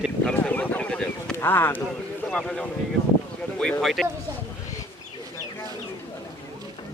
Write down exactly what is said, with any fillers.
ভারতের মধ্যে ঢুকে যাবে। হ্যাঁ হ্যাঁ মাথা যেমন হয়ে গেছে ওই ভয়টা